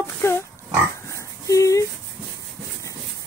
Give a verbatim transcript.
Bobka.